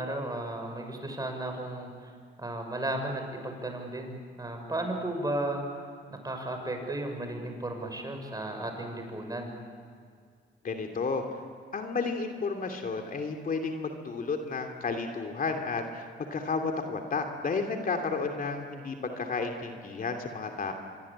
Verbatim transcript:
Araw, ah, may gusto sana akong, ah, malaman at ipagtanong din. Ah, paano po ba nakakaapekto yung maling impormasyon sa ating lipunan? Ganito, ang maling impormasyon ay pwedeng magdulot ng kalituhan at pagkakawatak-watak dahil nagkakaroon ng hindi pagkakaintindihan sa mga tao.